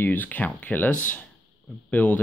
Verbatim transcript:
use calculus, build